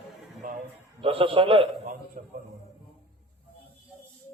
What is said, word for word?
दो सौ सोलह